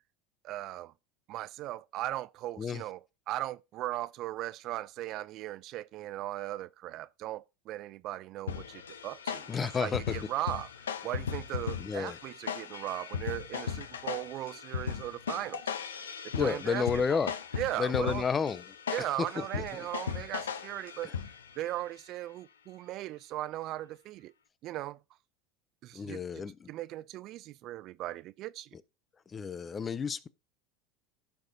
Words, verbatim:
um, myself, I don't post, yeah. you know, I don't run off to a restaurant and say I'm here and check in and all that other crap. Don't let anybody know what you're up to. That's how you get robbed. Why do you think the yeah. athletes are getting robbed when they're in the Super Bowl, World Series, or the finals? Yeah, they know where they are. Yeah, they know well, they're not home. Yeah, I know they ain't home. They got security, but they already said who who made it, so I know how to defeat it. You know, yeah, you, you're making it too easy for everybody to get you. Yeah, I mean, you. Sp-